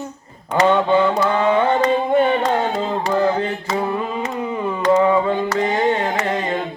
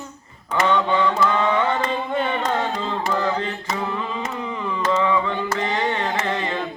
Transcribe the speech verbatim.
അപമാനങ്ങൾ അനുഭവിച്ചും അവൻ വേലയിൽ